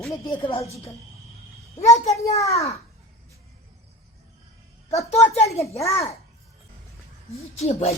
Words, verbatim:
मैं देख रहा छी कल रे कन्या कतो चल गेल यार ये भाई